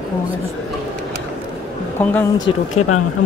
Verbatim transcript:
어, 관광지로 개방한